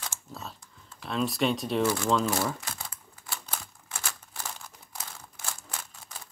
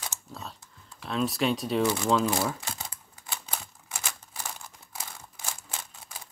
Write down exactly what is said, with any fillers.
God. I'm just going to do one more.